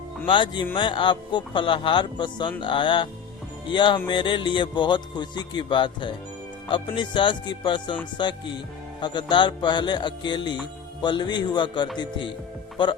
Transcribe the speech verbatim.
माँ जी, मैं आपको फलाहार पसंद आया, यह मेरे लिए बहुत खुशी की बात है। अपनी सास की प्रशंसा की हकदार पहले अकेली पल्लवी हुआ करती थी, पर